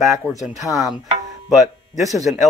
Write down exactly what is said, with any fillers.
backwards in time. But this is an